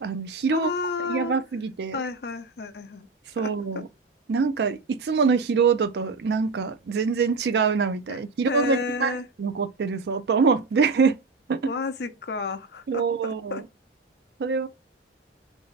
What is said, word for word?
あの、疲労がやばあすぎあ、はて、いはいはいはい。そう、なんかいつもの疲労度となんか全然違うなみたい。疲へ労がいまいえ、ち残ってるぞと思って。マジか。そう、それを